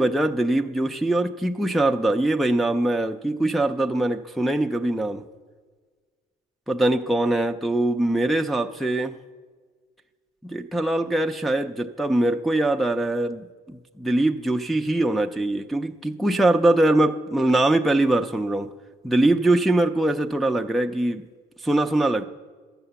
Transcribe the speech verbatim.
वजह दिलीप जोशी और कीकू शारदा, ये भाई नाम मैं, कीकू शारदा तो मैंने सुना ही नहीं कभी नाम, पता नहीं कौन है। तो मेरे हिसाब से जेठालाल खैर शायद, जितना मेरे को याद आ रहा है, दिलीप जोशी ही होना चाहिए, क्योंकि कीकू शारदा तो यार मैं नाम ही पहली बार सुन रहा हूँ। दिलीप जोशी मेरे को ऐसे थोड़ा लग रहा है कि सुना सुना लग।